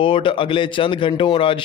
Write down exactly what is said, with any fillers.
report अगले चंद घंटों और आज